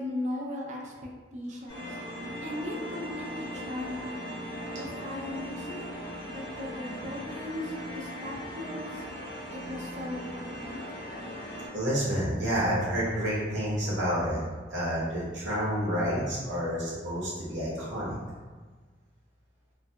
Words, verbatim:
no real expectations, and you completely try to follow music, the podiums, the spectacles. It was so good. Lisbon, yeah, I've heard great things about it. Uh, the tram rides are supposed to be iconic.